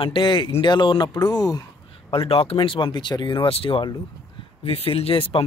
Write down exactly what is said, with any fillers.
అంటే ఇండియాలో ఉన్నప్పుడు వాళ్ళు డాక్యుమెంట్స్ పంపించారు యూనివర్సిటీ వాళ్ళు, ఇవి ఫిల్ చేసి పంపి